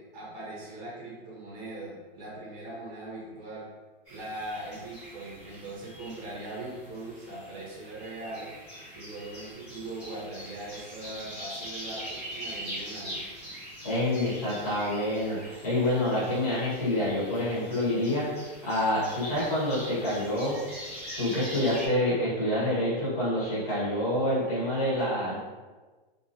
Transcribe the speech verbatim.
apareció la criptomoneda, la primera moneda virtual, la Bitcoin. Entonces compraría Bitcoin a precio real y luego en el futuro guardaría esa base de datos y me vendería una. Ey, está bueno. Ey, bueno, ahora que me das esa idea, yo por ejemplo iría a, ¿tú sabes cuando se cayó, tú que estudiaste, estudias Derecho, cuando se cayó el tema de la